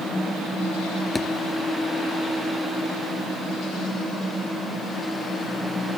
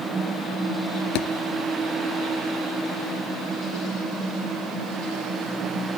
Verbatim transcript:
(no speech)